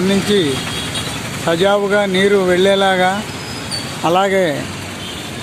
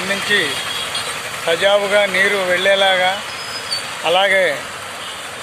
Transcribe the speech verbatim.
నుంచి సజావుగా నీరు వెళ్ళేలాగా, అలాగే